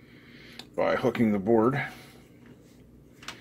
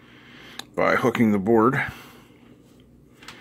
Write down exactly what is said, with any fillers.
by hooking the board